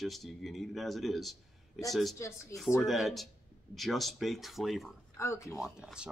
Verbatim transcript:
just, you can eat it as it is. It That's says for that just baked flavor. Okay. If you want that. So